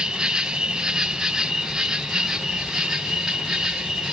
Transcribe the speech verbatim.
(no speech)